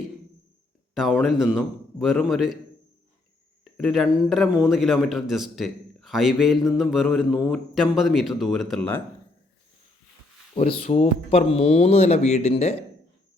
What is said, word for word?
ടൗണിൽ നിന്നും വെറും ഒരു ഒരു രണ്ടര മൂന്ന് കിലോമീറ്റർ ജസ്റ്റ് ഹൈവേയിൽ നിന്നും വെറും ഒരു നൂറ്റമ്പത് മീറ്റർ ദൂരത്തുള്ള ഒരു സൂപ്പർ മൂന്ന് നില വീടിൻ്റെ